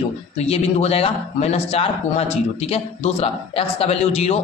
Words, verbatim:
तो ये बिंदु हो जाएगा माइनस चार कोमा जीरो। ठीक है। दूसरा एक्स का वैल्यू जीरो